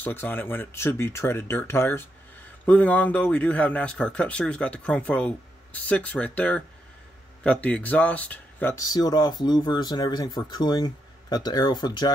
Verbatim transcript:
slicks on it when it should be treaded dirt tires. Moving on though, we do have NASCAR Cup Series. Got the chrome foil six right there. Got the exhaust. Got the sealed off louvers and everything for cooling. Got the arrow for the jack.